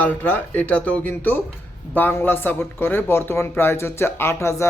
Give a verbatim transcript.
Ultra, এটাতেও কিন্তু Bangla support করে। বর্তমান প্রাইস হচ্ছে আট হাজার